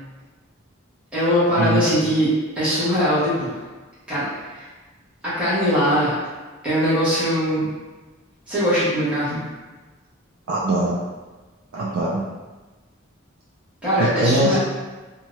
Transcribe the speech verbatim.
É uma parada Uhum. assim que é surreal, tipo, cara, a carne lá é um negócio. Você gosta de comer carne? Adoro, adoro. Cara, É, é é, surreal.